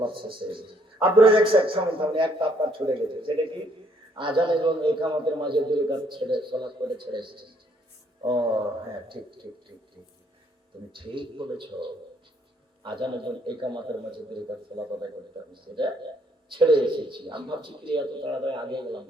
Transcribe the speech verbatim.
আব্দুর রাজ্জাক সাহেব থামেন থামেন, একটা আপনার ছুটে গেছে, সেটা কি আজান এবং ইকামতের মাঝে দুই রাকাত ছেড়ে সালাত করে ছেড়ে এসেছে। ও হ্যাঁ, ঠিক ঠিক ঠিক ঠিক তুমি ঠিক বলেছো, আজান এবং ইকামতের মাঝে দুই রাকাত সালাত আদায় করতে আমি সেটা ছেড়ে এসেছি। আমি ভাবছি কি এত তাড়াতাড়ি আগে গেলাম।